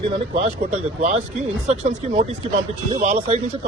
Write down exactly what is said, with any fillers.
Quash కొట్టలేదు, quash కి instructions కి నోటీస్ కి పంపించింది వాళ్ళ సైడ్ నుంచి.